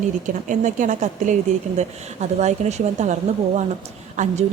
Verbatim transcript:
ഇരിക്കണം എന്നൊക്കെയാണ് ആ കത്തിൽ എഴുതിയിരിക്കുന്നത്. അത് വായിക്കുന്ന ശിവൻ തളർന്നു പോവാണ്. അഞ്ജു